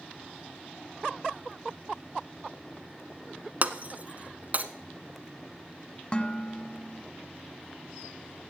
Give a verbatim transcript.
(no speech)